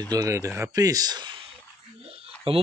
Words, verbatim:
Ito na rin hapis.